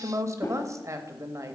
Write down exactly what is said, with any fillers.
to most of us after the night